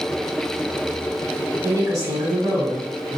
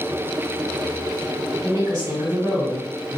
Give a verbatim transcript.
The Nichols Lincoln Road.